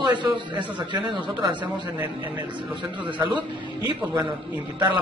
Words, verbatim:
Todas esas acciones nosotros hacemos en, el, en el, los centros de salud y pues bueno, invitarla